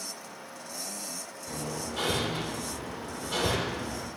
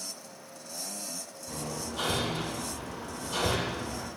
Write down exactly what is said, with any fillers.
(no speech)